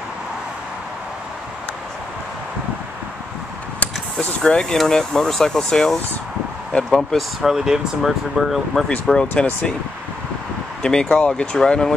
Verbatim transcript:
This is Greg, Internet Motorcycle Sales at Bumpus Harley Davidson, Murfreesboro, Murfreesboro, Tennessee. Give me a call, I'll get you riding on